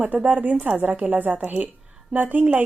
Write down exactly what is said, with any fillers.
मतदार दिन साजरा केला जात आहे. Nothing like